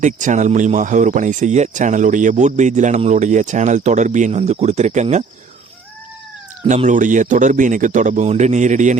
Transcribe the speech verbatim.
Tech channel மூலியமாக விற்பனை செய்ய சேனலுடைய போட் பேஜில் நம்மளுடைய சேனல் தொடர்பு எண் வந்து கொடுத்துருக்கேங்க. நம்மளுடைய தொடர்பு எனக்கு தொடர்பு கொண்டு நேரடியாக